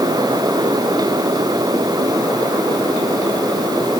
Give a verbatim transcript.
(no speech)